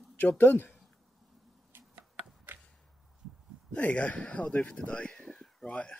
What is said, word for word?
Job done. There you go, that'll do for today. Right,